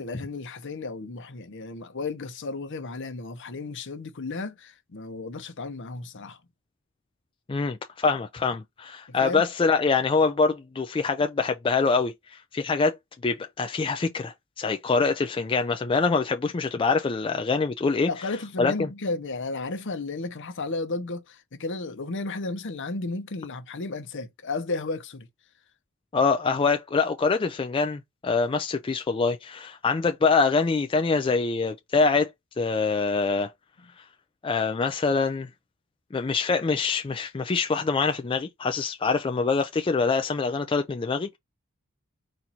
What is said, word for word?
الاغاني الحزينه او المحن يعني وائل جسار وغيب علامه وابو حليم والشباب دي كلها ما بقدرش اتعامل معاهم الصراحه. امم فاهمك فاهم. آه فاهم. بس لا يعني هو برضو في حاجات بحبها له قوي، في حاجات بيبقى فيها فكرة زي قارئة الفنجان مثلا، بما انك ما بتحبوش مش هتبقى عارف الاغاني بتقول لا ايه، قارئة الفنجان ولكن دي كان يعني انا عارفها اللي كان حصل عليها ضجه، لكن انا الاغنيه الوحيده اللي مثلا اللي عندي ممكن لعبد الحليم انساك، قصدي اهواك، سوري. اه اهواك، لا وقارئة الفنجان آه ماستر بيس والله. عندك بقى اغاني تانية زي بتاعة آه آه مثلا م- مش فا... مش مش مفيش واحدة معينة في دماغي، حاسس عارف لما باجي افتكر بلاقي اسامي الاغاني طارت من دماغي.